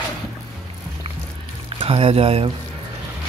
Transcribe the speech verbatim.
खाया जाए अब।